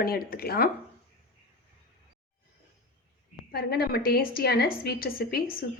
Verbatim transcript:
பண்ணி எடுத்துக்கலாம். பாருங்கள், நம்ம டேஸ்டியான ஸ்வீட் ரெசிபி சூப்பர்